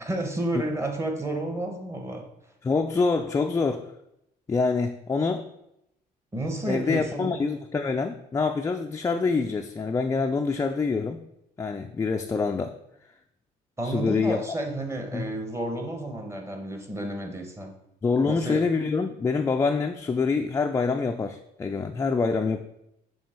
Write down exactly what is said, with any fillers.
Sure'ni açmak zor olmaz mı ama? Çok zor, çok zor. Yani onu Nasıl evde yapıyorsun? yapamayız muhtemelen. Ne yapacağız? Dışarıda yiyeceğiz. Yani ben genelde onu dışarıda yiyorum. Yani bir restoranda. Su Anladım böreği da yapar. şey hani e, zorluğunu o zaman nereden biliyorsun denemediysen? Zorluğunu Nasıl? şöyle biliyorum. Benim babaannem su böreği her bayram yapar. Egemen. Her bayram yap.